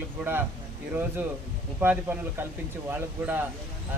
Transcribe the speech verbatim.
కూడా ఈరోజు ఉపాధి పనులు కల్పించి వాళ్ళకు కూడా